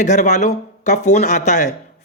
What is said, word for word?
घर वालों का फ़ोन आता है।